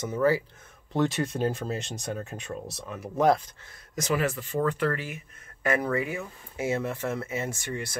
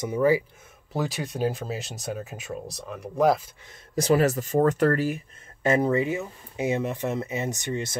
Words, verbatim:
on the right, Bluetooth and Information Center controls on the left. This one has the four thirty N radio, A M, F M, and Sirius